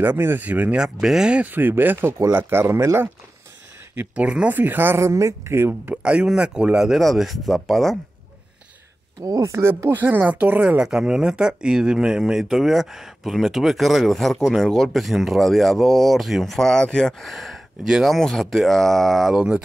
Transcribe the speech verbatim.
Ya mire, si venía beso y beso con la Carmela. Y por no fijarme que hay una coladera destapada, pues le puse en la torre a la camioneta y me, me todavía pues me tuve que regresar con el golpe sin radiador, sin fascia. Llegamos a, te, a donde